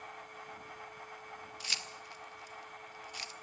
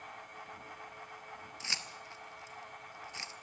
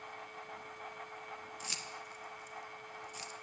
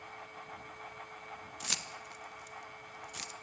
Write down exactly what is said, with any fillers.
(no speech)